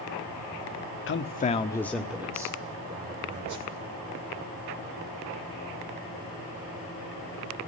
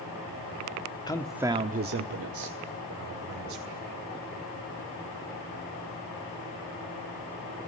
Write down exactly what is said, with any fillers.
Confound his impudence.